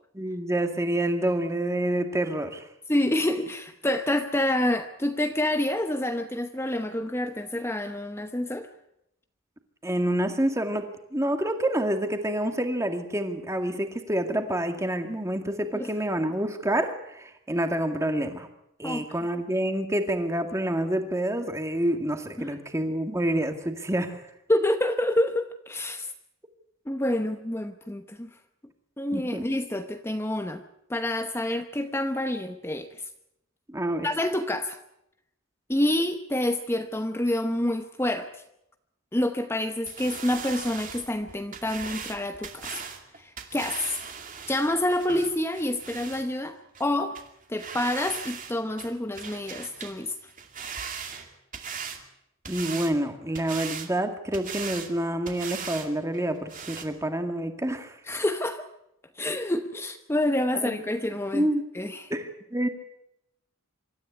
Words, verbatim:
Ya sería el doble de terror. Sí, ¿Te- te- te- ¿tú te quedarías? O sea, ¿no tienes problema con quedarte encerrada en un ascensor? En un ascensor, no, no creo que no, desde que tenga un celular y que avise que estoy atrapada y que en algún momento sepa que me van a buscar, eh, no tengo problema. Eh, Ok. con alguien que tenga problemas de pedos, eh, no sé, creo que moriría asfixiada. Bueno, buen punto. Bien, listo, te tengo una. Para saber qué tan valiente eres. A ver. Estás en tu casa y te despierta un ruido muy fuerte. Lo que parece es que es una persona que está intentando entrar a tu casa. ¿Qué haces? ¿Llamas a la policía y esperas la ayuda o te paras y tomas algunas medidas tú mismo? Y bueno, la verdad creo que no es nada muy alejado de la realidad porque soy re paranoica. Podría pasar en cualquier momento. Ok.